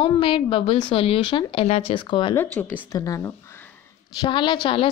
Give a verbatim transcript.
Home made bubble solution ఎలా చేసుకోవాలో చూపిస్తున్నాను. చాలా చాలా